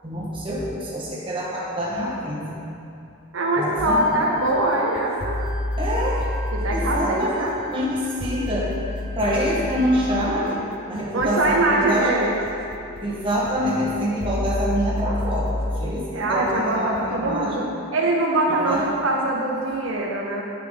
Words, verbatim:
Não sei, só sei que é da faculdade Mackenzie. Ah, uma escola tá boa, olha. É, exatamente conhecida para eles demonstrarem a mostrar a imagem. Exatamente, eles têm que botar essa minha pra fora. Eles, ah, eles não botam não por causa do dinheiro, né?